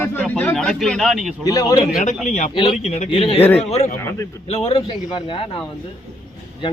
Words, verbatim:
நடக்கலனா நீங்க சொல்லுங்க. இல்ல ஒரு நடக்கலீங்க அப்ப வரைக்கும் நடக்கல. இல்ல ஒரு நிமிஷம் இங்க பாருங்க. நான் வந்து